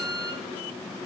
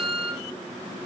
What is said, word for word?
(no speech)